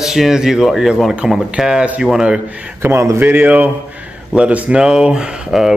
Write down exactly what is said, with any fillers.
questions, you guys want to come on the cast, you want to come on the video, let us know. Uh,